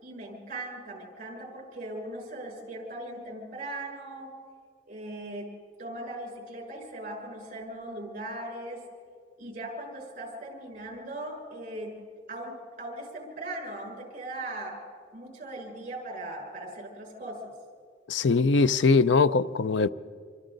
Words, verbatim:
y me encanta, me encanta porque uno se despierta bien temprano, eh, toma la bicicleta y se va a conocer nuevos lugares, y ya cuando estás terminando, eh, aún, aún es temprano, aún te queda mucho del día para, para hacer otras cosas. Sí, sí, ¿no? Co- Como de